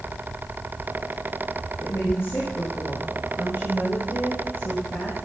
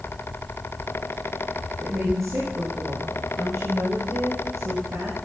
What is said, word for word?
Vense, por favor. Continuando sul P E